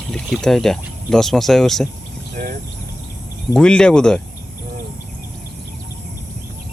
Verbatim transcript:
লিখিতা এটা দশ মাসায় উঠছে গুইল দিয়া বোধ হয়